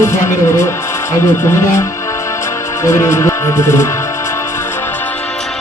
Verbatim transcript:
ಸ್ವಾಮಿರವರು ಹಾಗೂ ಕುಮುದ ಅವರವರಿಗೂ